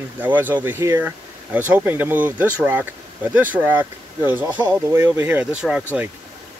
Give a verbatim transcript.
that was over here. I was hoping to move this rock, but this rock goes all the way over here. This rock's like